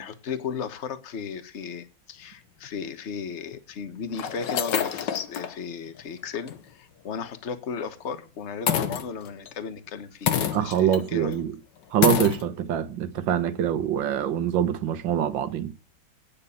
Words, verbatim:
حط لي كل افكارك في في في في في بي دي اف كده ولا في في في اكسل، وانا احط لك كل الافكار ونعرضها مع بعض ولما نتقابل نتكلم فيه. اه خلاص ايه رايك؟ يعني خلاص قشطة، اتفقنا اتفقنا كده و- ونظبط المشروع مع بعضين.